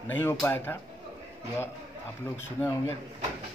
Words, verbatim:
नहीं हो पाया था, जो आप लोग सुने होंगे।